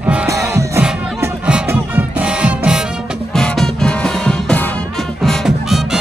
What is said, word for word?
(no speech)